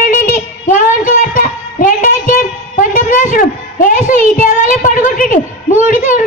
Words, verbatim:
యోహాను సువార్త రెండో అధ్యాయం పంతొమ్మిదవ వచనం యేసు ఈ దేవాలయం పడగొట్టి బూడిద